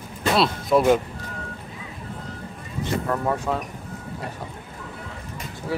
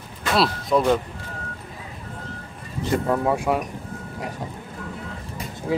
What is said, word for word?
Mmm, so good. See burn marks on it? Yeah.